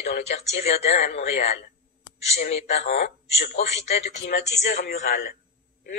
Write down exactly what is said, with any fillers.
dans le quartier Verdun à Montréal. Chez mes parents, je profitais du climatiseur mural.